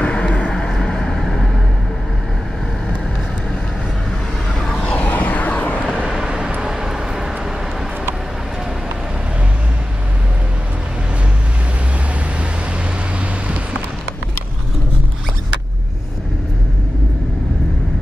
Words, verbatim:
(no speech)